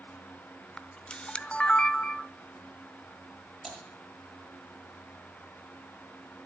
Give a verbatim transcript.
(no speech)